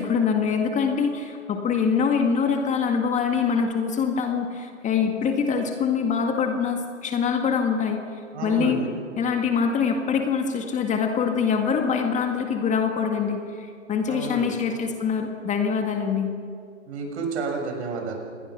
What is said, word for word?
కూడా నన్ను. ఎందుకంటే అప్పుడు ఎన్నో, ఎన్నో రకాల అనుభవాలని మనం చూసుంటాము. ఆహ్, ఇప్పటికి తలుచుకుని బాధపడుతున్న స్ క్షణాలు కూడా ఉంటాయి. మళ్ళీ అవునండి. ఇలాంటివి మాత్రం ఎప్పటికి మన సృష్టిలో జరగకూడదు. ఎవ్వరు భయభ్రాంతులకి గురవ్వకూడదండి. మంచి విషయాన్ని అవునండి. షేర్ చేసుకున్నారు. ధన్యవాదాలండి. మీకు చాలా ధన్యవాదాలు.